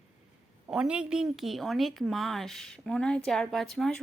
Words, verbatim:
অনেক দিন কি অনেক মাস, মনে হয় চার পাঁচ মাস